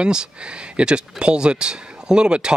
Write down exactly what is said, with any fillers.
It just pulls it a little bit taut.